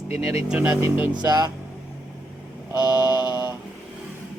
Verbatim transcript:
Diniretso natin doon sa uh,